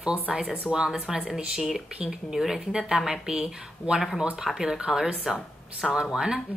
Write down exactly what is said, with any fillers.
full size as well, and this one is in the shade Pink Nude. I think that that might be one of her most popular colors, so solid one.